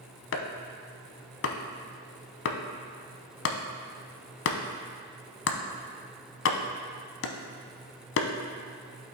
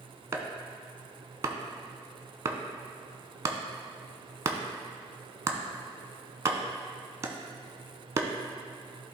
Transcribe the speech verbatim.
(no speech)